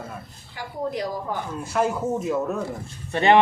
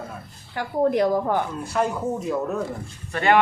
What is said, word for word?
ถ้าคู่เดียวบ่พอใช่คู่เดียวเด้อเนี่ยแสดง